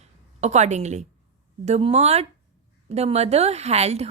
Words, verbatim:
accordingly. The, mo- the mother held